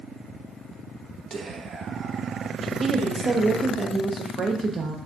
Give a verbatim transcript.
Der. Felix said he opened that he was afraid to die.